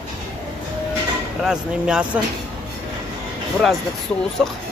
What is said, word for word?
Разное мясо в разных соусах.